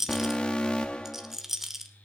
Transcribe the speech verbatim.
(no speech)